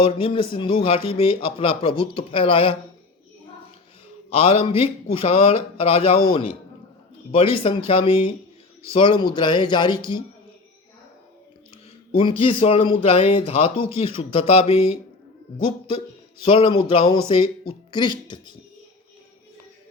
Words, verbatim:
और निम्न सिंधु घाटी में अपना प्रभुत्व फैलाया। आरंभिक कुषाण राजाओं ने बड़ी संख्या में स्वर्ण मुद्राएं जारी की। उनकी स्वर्ण मुद्राएं धातु की शुद्धता में गुप्त स्वर्ण मुद्राओं से उत्कृष्ट थी।